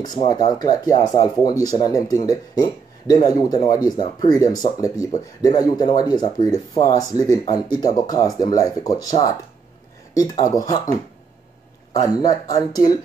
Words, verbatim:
smart and cast all foundation and them thing there. Eh? Them are youth nowadays now pray them something the people. Them are youth nowadays are pray the fast living and it a go cost them life. It cut short. It a go happen. And not until